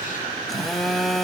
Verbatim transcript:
(no speech)